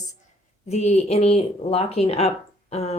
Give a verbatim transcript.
the any locking up um,